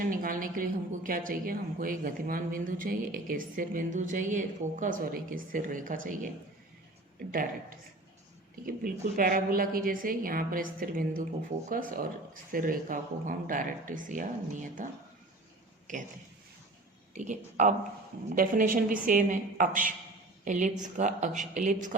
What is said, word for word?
निकालने के लिए हमको क्या चाहिए, हमको एक गतिमान बिंदु चाहिए, एक स्थिर बिंदु चाहिए फोकस और एक स्थिर रेखा चाहिए डायरेक्ट। ठीक है, बिल्कुल पैराबोला की जैसे यहाँ पर स्थिर बिंदु को फोकस और स्थिर रेखा को हम डायरेक्ट्रिक्स या नियता कहते हैं। ठीक है, अब डेफिनेशन भी सेम है। अक्ष, एलिप्स का अक्ष, एलिप्स का